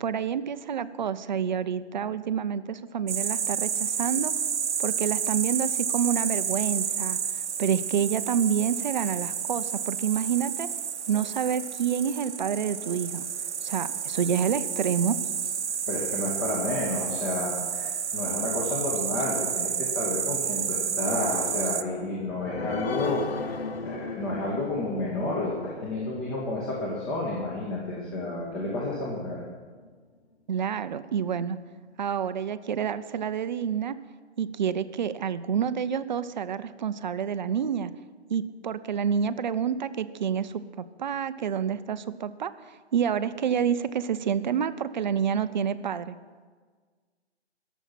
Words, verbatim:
Por ahí empieza la cosa y ahorita últimamente su familia la está rechazando porque la están viendo así como una vergüenza, pero es que ella también se gana las cosas, porque imagínate no saber quién es el padre de tu hija, o sea, eso ya es el extremo. Pero es que no es para menos, o sea, no es una cosa normal, tienes que saber con quién tú estás, o sea, y, y no es algo, eh, no es algo como menor, estás teniendo un hijo con esa persona, imagínate, o sea, ¿qué le pasa a esa mujer? Claro, y bueno, ahora ella quiere dársela de digna y quiere que alguno de ellos dos se haga responsable de la niña. Y porque la niña pregunta que quién es su papá, que dónde está su papá, y ahora es que ella dice que se siente mal porque la niña no tiene padre.